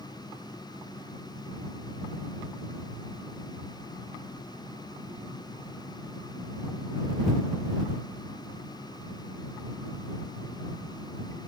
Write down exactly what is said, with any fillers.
(no speech)